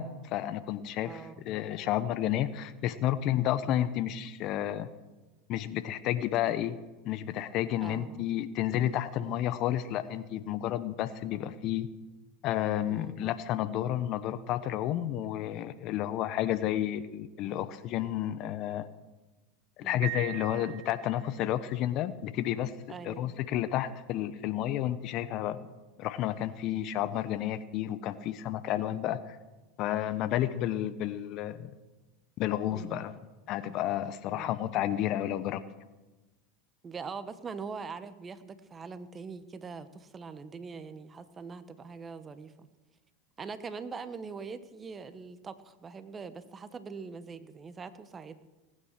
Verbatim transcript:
فأنا كنت شايف آه، شعاب مرجانية. السنوركلينج ده أصلا أنت مش آه، مش بتحتاجي بقى إيه، مش بتحتاجي إن أنت اه تنزلي تحت المية خالص، لأ أنت مجرد بس بيبقى فيه آم، لابسة نضارة النضارة بتاعة العوم، واللي هو حاجة زي الأكسجين، آه، الحاجة زي اللي هو بتاع التنفس الأكسجين ده، بتبقي بس ايوه. راسك اللي تحت في ال- في المية وأنت شايفة بقى. رحنا مكان فيه شعاب مرجانية كتير وكان فيه سمك ألوان بقى، فما بالك بال... بال... بالغوص بقى، هتبقى الصراحة متعة كبيرة أوي لو جربت. ب- اه بسمع ان هو عارف بياخدك في عالم تاني كده، بتفصل عن الدنيا، يعني حاسة انها هتبقى حاجة ظريفة. انا كمان بقى من هواياتي الطبخ، بحب بس حسب المزاج، يعني ساعات وساعات.